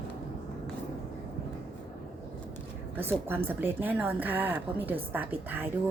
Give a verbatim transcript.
ประสบความสำเร็จแน่นอนค่ะเพราะมีเดอะสตาร์ปิดท้ายด้วย